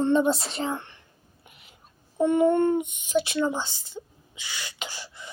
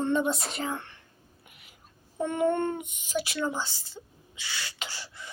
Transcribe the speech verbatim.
Onunla basacağım. Onun saçına bastım. Dur.